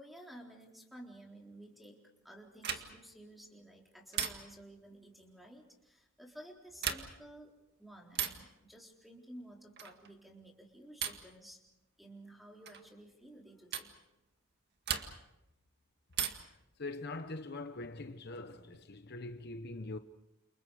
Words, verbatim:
So yeah, I mean it's funny. I mean we take other things too seriously, like exercise or even eating, right? But forget this simple one. I mean, just drinking water properly can make a huge difference in how you actually feel day to day. So it's not just about quenching thirst, it's literally keeping you